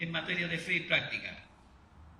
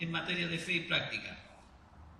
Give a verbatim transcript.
en materia de fe y práctica.